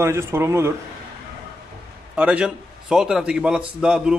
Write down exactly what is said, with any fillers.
Kullanıcı sorumludur. Aracın sol taraftaki balatası daha durum